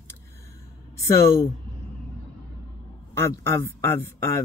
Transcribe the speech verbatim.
So I've, I've, I've, I've